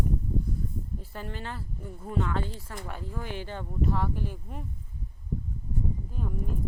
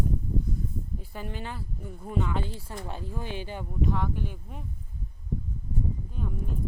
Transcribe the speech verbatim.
इसन में ना घुन आ रही संगवारी हो, ये अब उठा के ले घूँ दे हमने